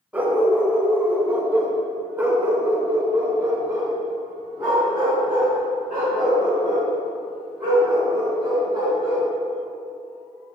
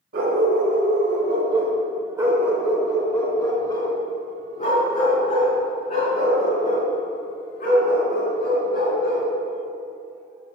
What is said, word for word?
(no speech)